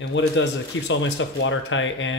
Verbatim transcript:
And what it does is it keeps all my stuff watertight, and